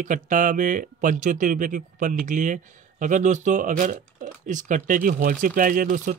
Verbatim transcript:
कट्टा में पंचोत्तर रुपये की कूपन निकली है। अगर दोस्तों अगर इस कट्टे की होलसेल प्राइस है दोस्तों